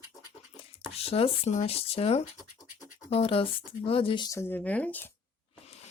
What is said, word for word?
szesnaście oraz dwadzieścia dziewięć.